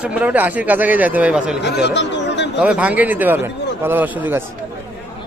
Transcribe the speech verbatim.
মোটামুটি আশির কাছাকাছি যাইতে হবে বাচ্চাগুলো কিনতে হলে, তবে ভাঙ্গে নিতে পারবেন, কথা বলার সুযোগ আছে।